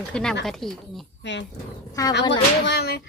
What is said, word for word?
คือน้ำกะทินี่แม่นถ้าเอามือมาไหม